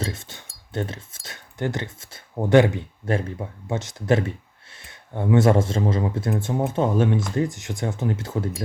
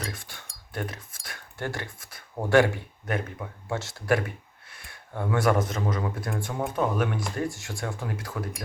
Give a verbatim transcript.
Дрифт. Де дрифт? Де дрифт? О, дербі. Дербі, бачите, дербі. Ми зараз вже можемо піти на цьому авто, але мені здається, що це авто не підходить для